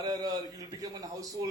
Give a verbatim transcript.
you will become a household